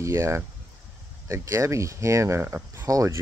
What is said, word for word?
The, uh, a Gabby Hanna apology